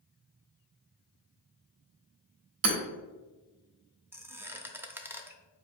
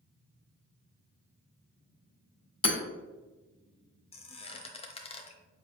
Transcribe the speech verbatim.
(no speech)